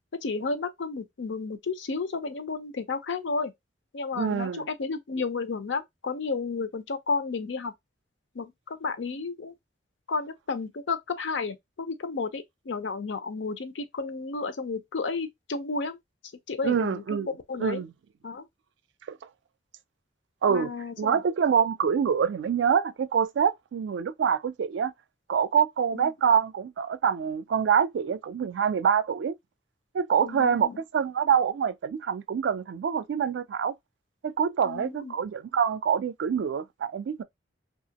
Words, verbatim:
Nó chỉ hơi mắc hơn một một một chút xíu so với những môn thể thao khác thôi. Nhưng mà nói chung Ừm. em thấy được nhiều người hưởng lắm, có nhiều người còn cho con mình đi học, mà các bạn ấy cũng con chắc tầm cỡ cấp cấp hai à, có khi cấp một ấy, nhỏ, nhỏ, nhỏ ngồi trên cái con ngựa xong rồi cưỡi trông vui lắm. Chị chị có thể thử Ừm, cái ừm, bộ môn đấy. ừm. Đó. Ừ, Mà nói sao? tới cái môn cưỡi ngựa thì mới nhớ là cái cô sếp người nước ngoài của chị á, cổ có cô bé Ừm, con cũng cỡ tầm con gái chị á, cũng mười hai mười ba tuổi á. Cái cổ thuê một ừm, cái sân ở đâu ở ngoài tỉnh thành cũng gần thành phố Hồ Chí Minh thôi Thảo. Cái cuối ờ, tuần ấy cái cổ dẫn con cổ đi cưỡi ngựa, tại em biết